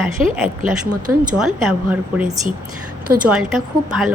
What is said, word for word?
গ্লাসের এক গ্লাস মতন জল ব্যবহার করেছি। তো জলটা খুব ভালো